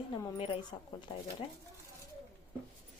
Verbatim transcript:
ನಮ್ಮ mummy rice ಹಾಕ್ಕೊಳ್ತಾ ಇದ್ದಾರೆ.